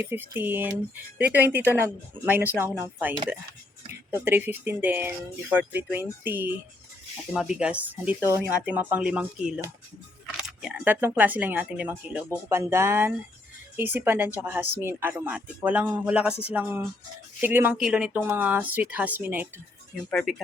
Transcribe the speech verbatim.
fifteen. three twenty to, nag-minus lang ako ng five. So, three fifteen din before three twenty. Ating mabigas. Nandito yung ating mga pang limang kilo. Yan. Tatlong klase lang yung ating limang kilo. Buko pandan, hazy pandan, tsaka jasmine aromatic. Walang, wala kasi silang tig limang kilo nitong mga sweet jasmine na ito. Yung perfect